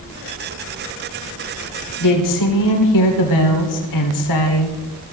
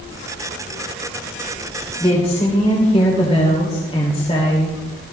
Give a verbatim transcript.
Did Simeon hear the bells and say,